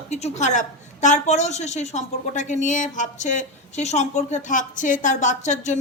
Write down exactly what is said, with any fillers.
কিছু খারাপ, তারপরেও সে সেই সম্পর্কটাকে নিয়ে ভাবছে, সেই সম্পর্কে থাকছে, তার বাচ্চার জন্য